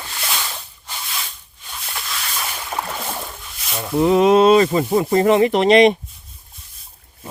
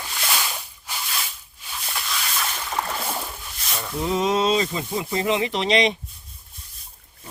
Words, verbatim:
เฮ้ยพุ่นพุ่นพุ่นพี่น้องมีตัวใหญ่